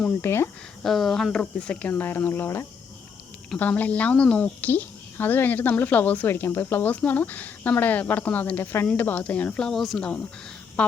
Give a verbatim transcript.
മുണ്ടിന് hundred റുപ്പീസൊക്കെ ഉണ്ടായിരുന്നുള്ളൂ അവിടെ. അപ്പോൾ നമ്മളെല്ലാം ഒന്ന് നോക്കി അത് കഴിഞ്ഞിട്ട് നമ്മൾ ഫ്ലവേഴ്സ് മേടിക്കാൻ പോയി. ഫ്ലവേഴ്സ് എന്ന് പറഞ്ഞാൽ നമ്മുടെ വടക്കുന്നാഥൻ്റെ ഫ്രണ്ട് ഭാഗത്ത് തന്നെയാണ് ഫ്ലവേഴ്സ് ഉണ്ടാകുന്നത്. അപ്പോൾ